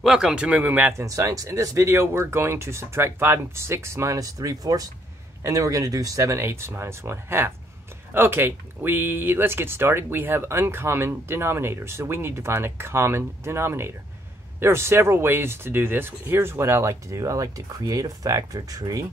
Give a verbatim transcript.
Welcome to Moo Moo Math and Science. In this video, we're going to subtract five sixths minus three fourths, and then we're going to do seven eighths minus one half. Okay, we let's get started. We have uncommon denominators, so we need to find a common denominator. There are several ways to do this. Here's what I like to do. I like to create a factor tree,